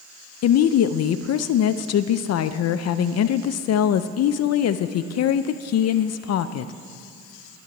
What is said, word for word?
Immediately, Percinet stood beside her, having entered the cell as easily as if he carried the key in his pocket.